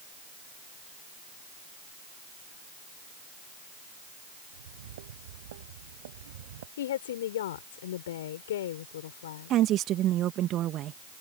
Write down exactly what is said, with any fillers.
He had seen the yachts in the bay, gay with little flags. Pansy stood in the open doorway,